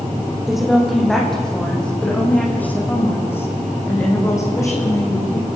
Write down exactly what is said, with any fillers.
Isabel came back to Florence, but only after several months, and the intervals of wishing and leaving.